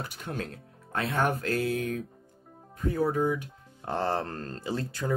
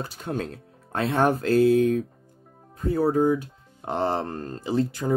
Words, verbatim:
coming. I have a pre-ordered um, Elite Trainer